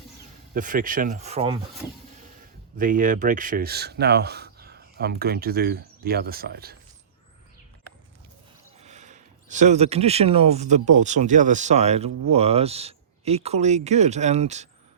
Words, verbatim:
the friction from the uh, brake shoes. Now I'm going to do the other side. So the condition of the bolts on the other side was equally good, and